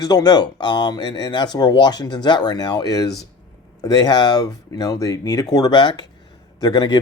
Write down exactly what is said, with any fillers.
just don't know. Um, and, and that's where Washington's at right now is they have, you know, they need a quarterback. They're going to give